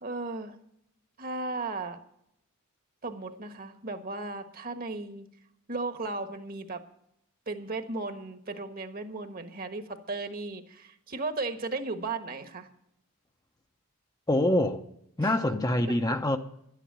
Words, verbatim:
เออถ้าสมมุตินะคะแบบว่าถ้าในโลกเรามันมีแบบเป็นเวทมนต์เป็นโรงเรียนเวทมนต์เหมือนแฮร์รี่พอตเตอร์นี่คิดว่าตัวเองจะได้อยู่บ้านไหนคะโอ้น่าสนใจดีนะเออ